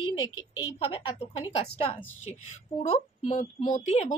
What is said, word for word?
নেকে এইভাবে এতখানি কাজটা আসছে পুরো মতি এবং